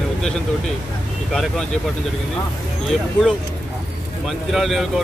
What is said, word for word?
ఉద్దేశంతో ఈ కార్యక్రమం చేపట్టడం జరిగింది. ఎప్పుడు మంచిర్యాల నియోజకవర్గం